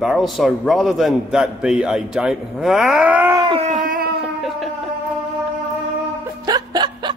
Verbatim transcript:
barrel. So rather than that be a don't...